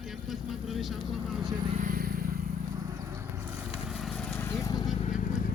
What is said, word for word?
કેમ્પસમાં પ્રવેશ આપવામાં આવશે નહીં. એક વખત કેમ્પસ